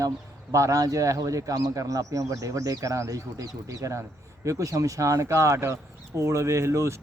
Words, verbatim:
ਬਾਰਾਂ ਚ ਇਹੋ ਜਿਹੇ ਕੰਮ ਕਰਨ ਲੱਗ ਪਈਆਂ, ਵੱਡੇ ਵੱਡੇ ਘਰਾਂ ਦੇ, ਛੋਟੇ ਛੋਟੇ ਘਰਾਂ ਦੇ। ਵੇਖੋ ਸ਼ਮਸ਼ਾਨ ਘਾਟ, ਪੁਲ ਵੇਖ ਲਓ,